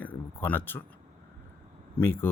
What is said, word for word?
కొనచ్చు. మీకు